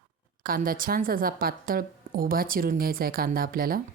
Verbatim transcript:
कांदा छानसा असा पातळ उभा चिरून घ्यायचा आहे कांदा आपल्याला.